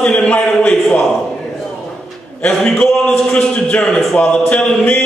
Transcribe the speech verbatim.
in a mighty way, Father. As we go on this Christian journey, Father, telling me